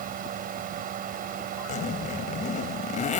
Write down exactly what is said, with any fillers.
(no speech)